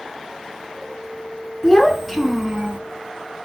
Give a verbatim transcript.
Your turn.